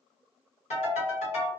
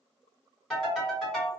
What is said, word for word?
(no speech)